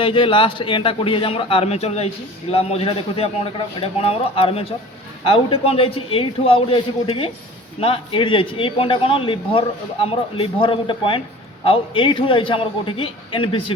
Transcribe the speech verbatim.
এই যে লাস্ট এন্ডটা কোটি যে আমার আর্মেচর যাইছি মঝিরা দেখুথিবে আপনার এটা কোণ আমার আর্মেচর আউ গোটে কোণ যাইছি এইঠু আউ গোটে যাইছি কোটিকি না এইটি যাইছি এই পয়েন্টটা কোণ লিভর আমার লিভর গোটে পয়েন্ট আউ এইঠু যাইছি আমার কোটিকি এনবিসি